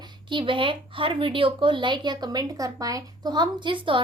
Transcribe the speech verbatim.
कि वह हर वीडियो को लाइक या कमेंट कर पाएँ। तो हम जिस दौरान